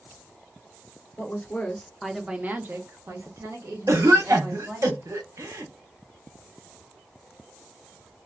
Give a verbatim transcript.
What was worse, either by magic, by satanic agency, or by flight.